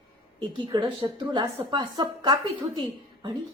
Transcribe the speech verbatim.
एकीकडे शत्रूला सपासप कापीत होती आणि